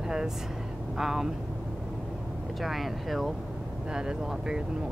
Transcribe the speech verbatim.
has um, a giant hill that is a lot bigger than what